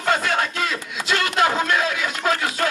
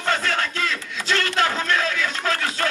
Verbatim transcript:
fazendo aqui de lutar por melhorias de condições.